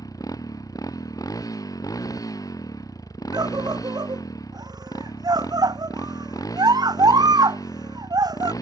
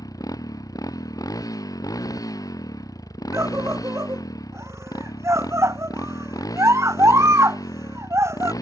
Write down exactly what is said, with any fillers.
No! No!